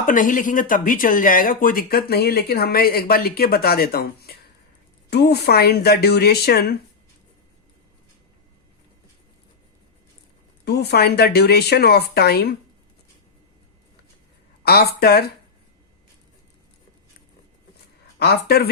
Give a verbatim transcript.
आप नहीं लिखेंगे तब भी चल जाएगा, कोई दिक्कत नहीं है, लेकिन हम मैं एक बार लिख के बता देता हूं। To find the duration to find the duration of time after after